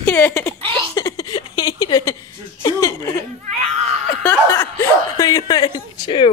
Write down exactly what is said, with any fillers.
Eat it. Eat it. Just chew, man. You chew.